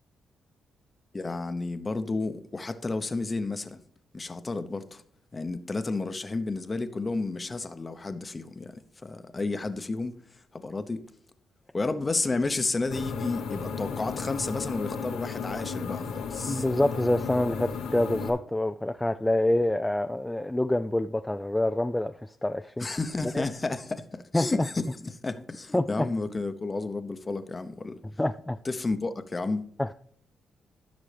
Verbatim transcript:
يعني برضو، وحتى لو سامي زين مثلا مش هعترض برضو. يعني التلاتة المرشحين بالنسبة لي كلهم مش هزعل لو حد فيهم، يعني فأي حد فيهم هبقى راضي. ويا رب بس ما يعملش السنة دي يجي يبقى التوقعات خمسة مثلا ويختار واحد عاشر بقى خالص. بالظبط زي السنة اللي فاتت كده بالظبط، وفي الآخر هتلاقي إيه، آه، لوجان بول بطل الرويال رامبل ألفين وستة وعشرين. يا عم كده يقول عظم رب الفلق يا عم، ولا تف من بقك يا عم.